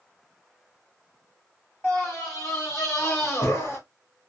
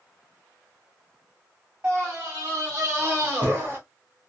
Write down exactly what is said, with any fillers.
(no speech)